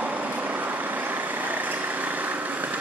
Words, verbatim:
(no speech)